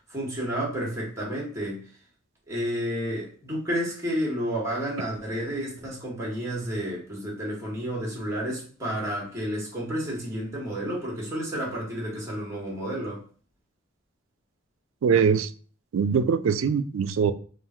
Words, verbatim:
funcionaba perfectamente. Eh, ¿tú crees que lo hagan adrede estas compañías de, pues, de telefonía o de celulares para que les compres el siguiente modelo? Porque suele ser a partir de que sale un nuevo modelo. Pues yo creo que sí, incluso.